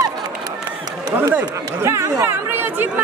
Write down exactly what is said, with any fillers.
हाम्रो हाम्रो यो जितमा